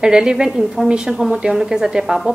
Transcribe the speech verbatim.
relevant information homo তেওঁলোকে যাতে পাব